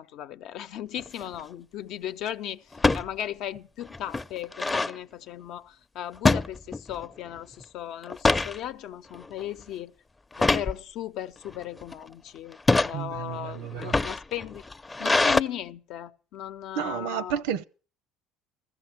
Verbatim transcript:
tanto da vedere, tantissimo no, più di due giorni, eh, magari fai più tappe, perché noi facemmo uh, Budapest e Sofia nello stesso, nello stesso viaggio, ma sono paesi davvero super super economici, uh, bello, bello, bello. Non, non spendi, non spendi niente, non, no, ma a parte il